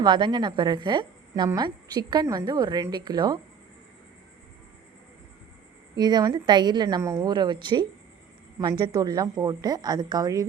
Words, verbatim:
வதங்கின பிறகு நம்ம சிக்கன் வந்து ஒரு ரெண்டு கிலோ இதை வந்து தயிரில் நம்ம ஊற வச்சு மஞ்சத்தூள்லாம் போட்டு அது கழுவி